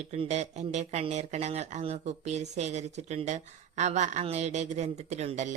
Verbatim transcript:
ണ്ട് എന്റെ കണ്ണീർ കണങ്ങൾ അങ്ങ് കുപ്പിയിൽ ശേഖരിച്ചിട്ടുണ്ട്. അവ അങ്ങയുടെ ഗ്രന്ഥത്തിലുണ്ടല്ലോ.